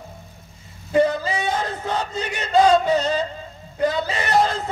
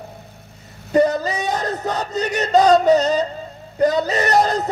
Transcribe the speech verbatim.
पहले यार सब्जी के दाम है, पहले यार